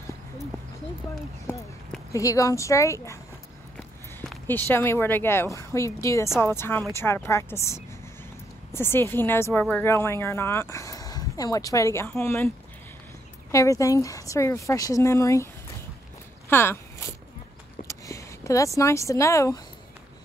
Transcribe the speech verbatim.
Keep going straight. To keep going straight? Yeah. He showed me where to go. We do this all the time. We try to practice to see if he knows where we're going or not and which way to get home and everything. So he refresh his memory. Huh? Because that's nice to know.